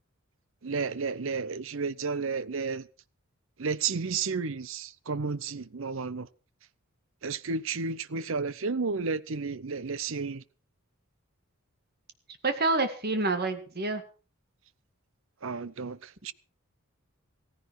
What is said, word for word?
les, les, les, je vais dire les, les, les T V series, comme on dit normalement. Est-ce que tu, tu préfères les films ou les télé, les, les séries? Je préfère les films, à vrai dire. Ah, donc,